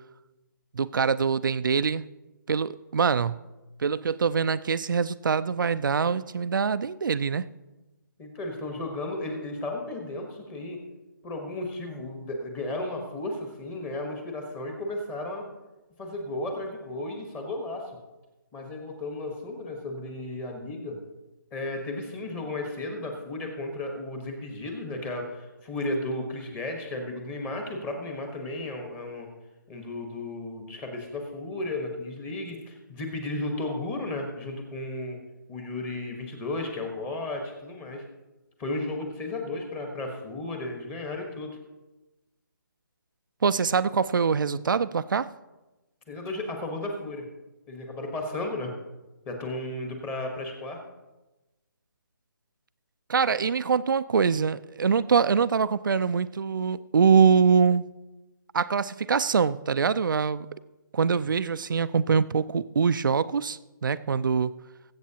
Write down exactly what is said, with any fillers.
do cara do Dendele. Pelo, mano, pelo que eu tô vendo aqui, esse resultado vai dar o time da Dendele, né? Então, eles estão jogando, eles estavam perdendo, só que aí, por algum motivo, ganharam uma força, assim, ganharam uma inspiração e começaram a fazer gol atrás de gol e só golaço. Mas aí, voltando no assunto, né, sobre a Liga, é, teve sim um jogo mais cedo da Fúria contra o Desimpedidos, né, que é a Fúria do Chris Guedes, que é amigo do Neymar, que o próprio Neymar também é um, é um, um do, do, dos cabeças da Fúria, na Kings League. Desimpedidos do Toguro, né, junto com o Yuri vinte e dois, que é o bot e tudo mais. Foi um jogo de seis a dois pra, pra Fúria, eles ganharam e tudo. Pô, você sabe qual foi o resultado, o placar? seis a dois a favor da Fúria. Eles acabaram passando, né? Já estão indo pra, pras quartas. Cara, e me conta uma coisa. Eu não, tô, eu não tava acompanhando muito o, a classificação, tá ligado? Quando eu vejo, assim, acompanho um pouco os jogos, né? Quando...